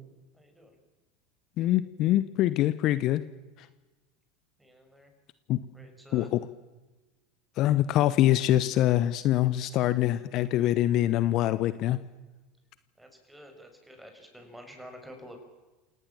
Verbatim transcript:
How you doing? Mm-hmm. Pretty good, pretty good. Hanging in there? Ready to... Well, uh, the coffee is just, uh, you know, starting to activate in me, and I'm wide awake now. That's good. That's good. I've just been munching on a couple of